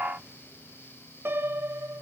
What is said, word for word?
(no speech)